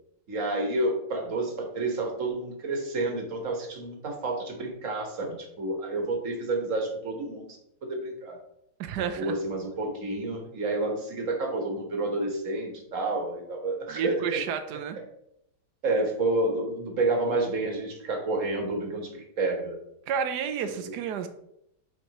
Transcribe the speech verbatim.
E aí, para doze, para treze, estava todo mundo crescendo, então eu estava sentindo muita falta de brincar, sabe? Tipo, aí eu voltei e fiz amizade com todo mundo para poder brincar. Na rua, assim, mais um pouquinho, e aí logo em seguida acabou, todo mundo virou adolescente e tal. E, tava... e aí ficou chato, né? É, ficou, não pegava mais bem a gente ficar correndo, brincando de pique-pega. Cara, e aí, essas crianças?